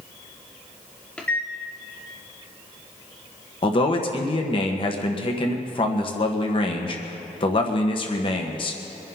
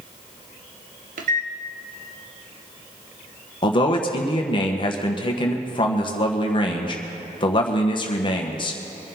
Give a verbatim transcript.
Although its Indian name has been taken from this lovely range, the loveliness remains.